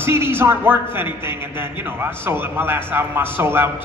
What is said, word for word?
C Ds aren't worth anything, and then, you know, I sold it, my last album, I sold out